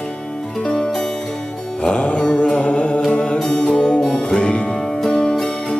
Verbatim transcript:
I ride no pain.